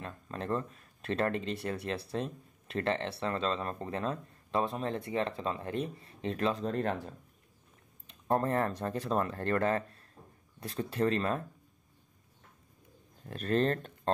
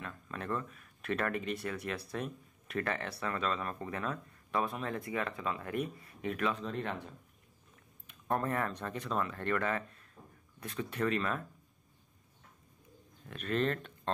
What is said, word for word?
भनेको theta degree Celsius चाहिँ theta S सँग जबसम्म पुग्दैन तबसम्म यसले चाहिँ के राख्छ त भन्दाखेरि हिट लस गरिरहन्छ। अब यहाँ हामीसँग के छ त भन्दाखेरि एउटा त्यसको थ्योरीमा रेट